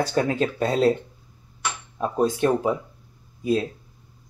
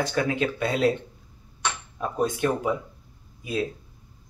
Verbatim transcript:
attach करने के पहले आपको इसके ऊपर ये